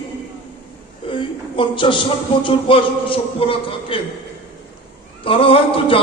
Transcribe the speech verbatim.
এই পঞ্চাশ ষাট বছর বয়স্ক সভ্যরা থাকেন, তারা হয়তো